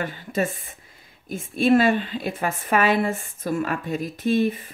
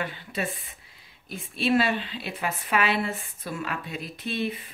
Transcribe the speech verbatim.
Das ist immer etwas Feines zum Aperitif.